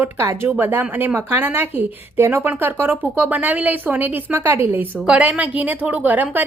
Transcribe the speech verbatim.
કાજુ, બદામ અને મખાણા નાખી તેનો પણ કરકરો ભૂકો બનાવી લઈશું અને ડીશમાં કાઢી લઈશું. કડાઈમાં ઘીને થોડું ગરમ કરી